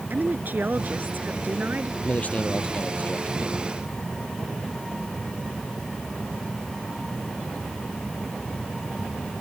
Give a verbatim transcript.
Eminent geologists have denied another standardized color.